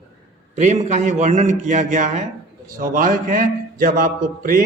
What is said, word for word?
प्रेम का ही वर्णन किया गया है। स्वाभाविक है जब आपको प्रेम